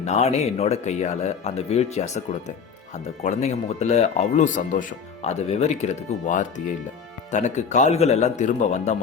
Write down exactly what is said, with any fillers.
நானே என்னோட கையால் அந்த வீல் சேர்ஸை கொடுத்தேன். அந்த குழந்தைங்க முகத்தில் அவ்வளோ சந்தோஷம், அதை விவரிக்கிறதுக்கு வார்த்தையே இல்லை. தனக்கு கால்கள் எல்லாம் திரும்ப வந்த